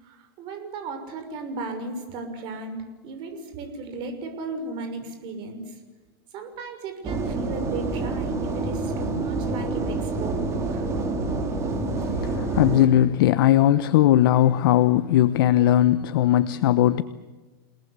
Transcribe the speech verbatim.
When the author can balance the grand events with relatable human experience, sometimes it can feel a bit dry if it is too much like a textbook. Absolutely. I also love how you can learn so much about